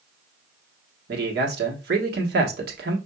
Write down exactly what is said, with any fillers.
Lady Augusta freely confessed that Tecum-